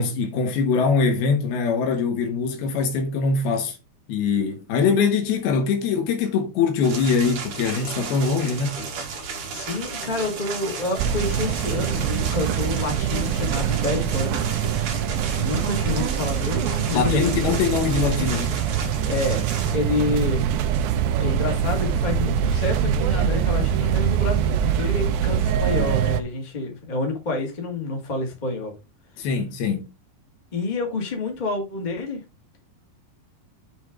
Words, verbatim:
e configurar um evento, né? A hora de ouvir música faz tempo que eu não faço. E aí lembrei de ti, cara. O que que, o que que tu curte ouvir aí? Porque a gente tá tão longe, né? Sim, cara, eu tô. Eu acho que eu tô influenciando música, eu tô no latino, na Beritola. Nunca ouvi falar dele. Latino que não tem nome de latino. É, ele. É engraçado, ele faz sucesso aqui na América Latina, mesmo do brasileiro, ele canta espanhol, né? A gente é o único país que não, não fala espanhol. Sim, sim. E eu curti muito o álbum dele.